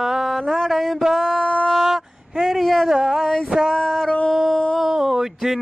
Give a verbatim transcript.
aan hadhaynba heryada ay saaro